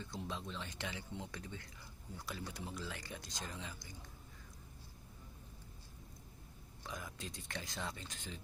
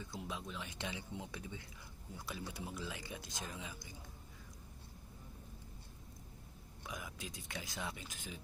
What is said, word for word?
Kung bago lang ang channel ko mo, pwede ba huwag kalimutan mag-like at i-share ang aking para updated kayo sa aking susunod